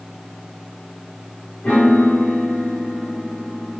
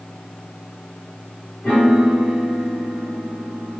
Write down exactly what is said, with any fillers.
(no speech)